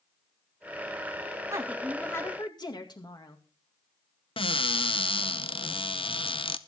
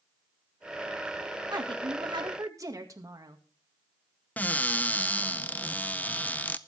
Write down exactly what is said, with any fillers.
I think we will have it for dinner tomorrow.